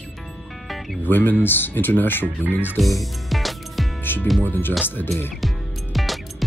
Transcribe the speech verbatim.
Women's International Women's Day should be more than just a day.